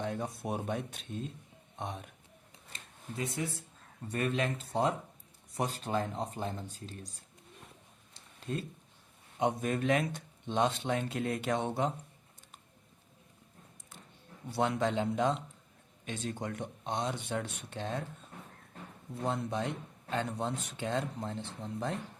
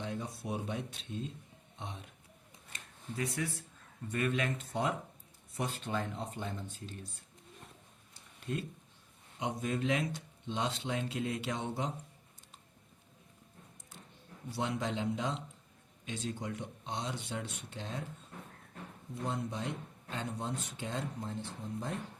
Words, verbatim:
आएगा four by three are. This is wavelength for first line of Lyman series. ठीक, अब wavelength last line के लिए क्या होगा, one by lambda is equal to are Z square one by N one square minus one by